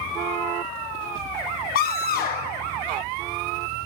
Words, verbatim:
(no speech)